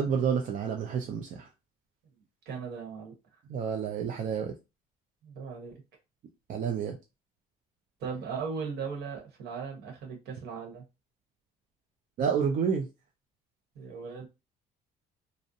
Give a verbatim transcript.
أكبر دولة في العالم من حيث المساحة؟ كندا يا معلم. ولا إيه الحلاوة دي؟ برافو عليك. إعلامي يا ابني. طب أول دولة في العالم أخذت كأس العالم؟ لا، أوروجواي. يا ولد.